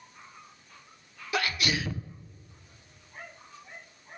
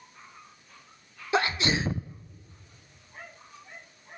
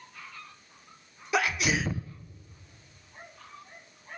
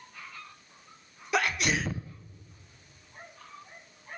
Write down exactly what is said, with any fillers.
(no speech)